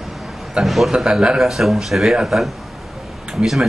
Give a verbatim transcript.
tan corta, tan larga, según se vea, tal. A mí se me